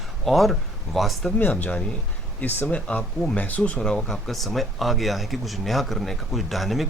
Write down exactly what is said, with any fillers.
और वास्तव में आप जानिए, इस समय आपको महसूस हो रहा होगा कि आपका समय आ गया है कि कुछ नया करने का, कुछ डायनामिक